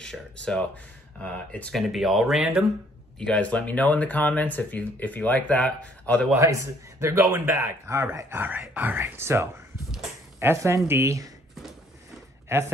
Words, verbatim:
shirt. So uh, it's going to be all random. You guys let me know in the comments if you if you like that. Otherwise, they're going back. All right, all right, all right. So F N D